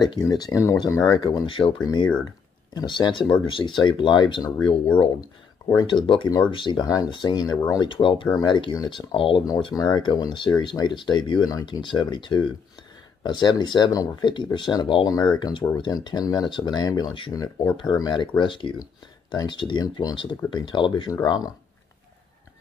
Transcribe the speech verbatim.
units in North America when the show premiered. In a sense, Emergency saved lives in a real world. According to the book Emergency Behind the Scene, there were only twelve paramedic units in all of North America when the series made its debut in nineteen seventy-two. By seventy-seven, over fifty percent of all Americans were within ten minutes of an ambulance unit or paramedic rescue, thanks to the influence of the gripping television drama.